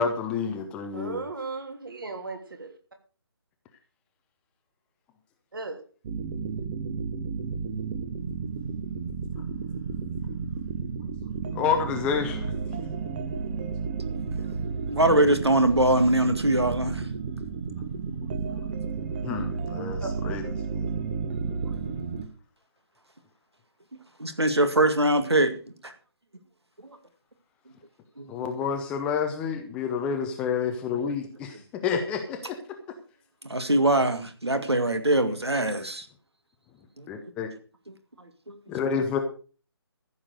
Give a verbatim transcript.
Out the league in three years. Mm-hmm. He didn't went to the. Ugh. Organization. Why the Raiders throwing the ball when they on the two yard line? Hmm. That's the Raiders. You spent your first round pick. What boy said last week? Being a Raiders fan ain't for the week. I see why. That play right there was ass. It ain't for.